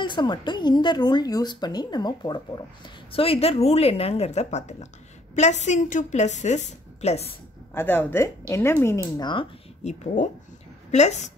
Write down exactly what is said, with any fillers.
ஸை மட்டும் இந்த rule use பண்ணி நம்ம போட போகிறோம். ஸோ இந்த ரூல் என்னங்கிறத பார்த்துடலாம். Plus into plus is plus. அதாவது என்ன மீனிங்னா இப்போது ப்ளஸ்